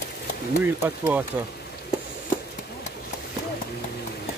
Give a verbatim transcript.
Real hot water.